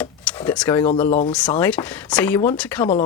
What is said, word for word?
that's going on the long side. So you want to come along